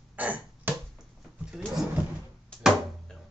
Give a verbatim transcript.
Two of these?